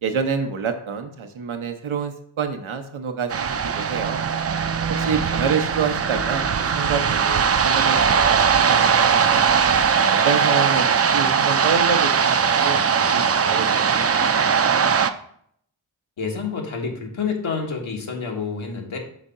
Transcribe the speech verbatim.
예전엔 몰랐던 자신만의 새로운 습관이나 선호가 생기기도 해요. 혹시 변화를 시도하시다가 상관 고민 상담을 받아보셨나요? 어떤 상황이었는지 한번 떠올려 보시면 다시 변화를 느끼실 수 있습니다. 예상과 달리 불편했던 적이 있었냐고 했는데